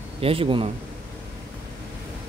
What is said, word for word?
也许功能。